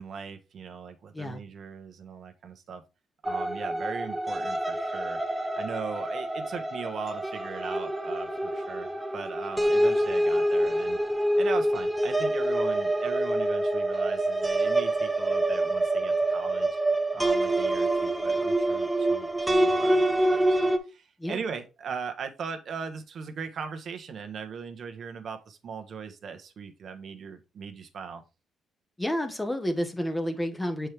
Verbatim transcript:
life, you know, like what their Yeah. major is and all that kind of stuff. Um, yeah, very important for sure. I know it, it took me a while to figure it out uh, for sure, but um, eventually I got there, and and that was fine. I think everyone everyone eventually realizes it. It may take a little bit once they get to college, um, like a year or two, but I'm sure she'll, she'll be fine for sure. So Yeah. anyway, uh, I thought uh, this was a great conversation, and I really enjoyed hearing about the small joys this week that made your made you smile. Yeah, absolutely. This has been a really great conversation.